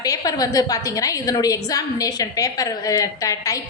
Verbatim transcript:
paper வந்து பார்த்தீங்கன்னா இதனுடைய எக்ஸாமினேஷன் பேப்பர் டைப்